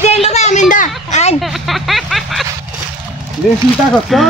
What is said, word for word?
Tên nó ra mình ta anh. Lên xin ta gặp đó.